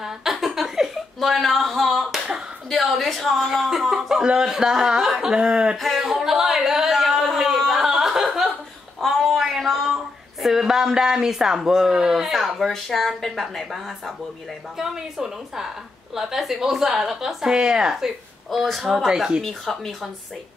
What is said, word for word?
เลยนะฮะเดี๋ยวดิฉันนะฮะเลิศนะฮะเลิศเพลงอร่อยเลยยังดีนะอร่อยเนาะซื้อบ้ามได้มีสามเวอร์สามเวอร์ชันเป็นแบบไหนบ้างอะสามเวอร์มีอะไรบ้างก็มีศูนย์องศาร้อยแปดสิบองศาแล้วก็สามสิบโอ้ชอบแบบมีมีคอนเซ็ปต์